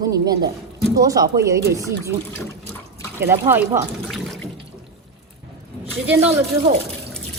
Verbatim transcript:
里面的多少会有一点细菌，给它泡一泡。时间到了之后，